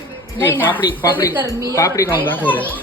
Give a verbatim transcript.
पापड़ी पापड़ी पापड़ी खाऊंगा